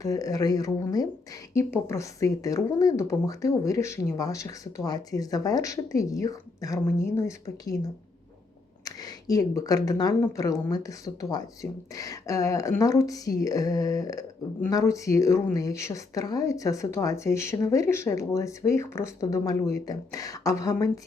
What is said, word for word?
три руни і попросити руни допомогти у вирішенні ваших ситуацій, завершити їх гармонійно і спокійно. І якби кардинально переломити ситуацію. На руці, на руці руни, якщо стираються, ситуація ще не вирішилась, ви їх просто домалюєте. А в гаманці